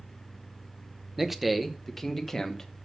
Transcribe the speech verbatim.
Next day the king decamped